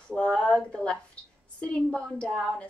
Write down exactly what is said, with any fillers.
plug the left sitting bone down